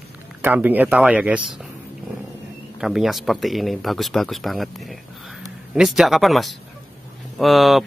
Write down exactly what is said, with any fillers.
kambing Etawa ya guys. Kambingnya seperti ini, bagus-bagus banget. Ini sejak kapan Mas? E,